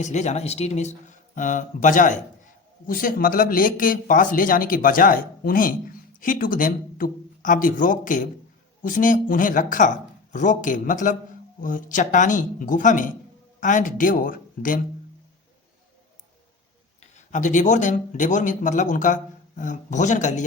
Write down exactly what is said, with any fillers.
ले जाना, इंस्टीड में बजाय, उसे मतलब लेक के पास ले जाने के बजाय उन्हें ही took them two of the rock केव, उसने उन्हें रखा रॉक केव मतलब चट्टानी गुफा में, एंड डेवोर देम, अब डेवोर देम, डेवोर में मतलब उनका भोजन कर लिया।